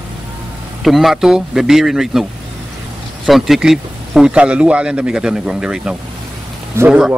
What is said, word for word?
tomato, they're bearing right now. So take leaf, full callaloo island, and we got on the ground there right now. More